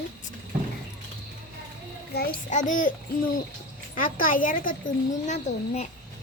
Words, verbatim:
Guys അത് ആ കയറൊക്കെ തിന്നുന്നാ തോന്നുന്നേ.